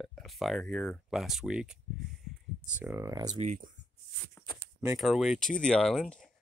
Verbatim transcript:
a fire here last week. So as we make our way to the island,